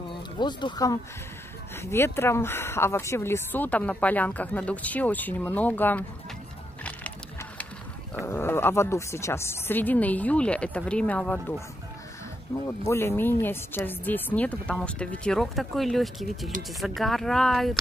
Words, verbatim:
воздухом, ветром, а вообще в лесу, там на полянках, на Дукчи очень много э, оводов сейчас. Середина июля это время оводов. Ну вот более-менее сейчас здесь нету, потому что ветерок такой легкий, видите, люди загорают,